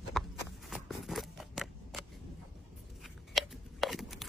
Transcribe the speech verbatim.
(no speech)